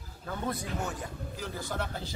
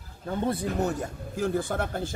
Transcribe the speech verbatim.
na mbuzi mmoja. Hiyo ndio sadaka.